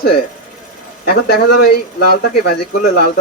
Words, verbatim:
এখন দেখা যাবে এই লালটাকে ম্যাজিক করলে লালটা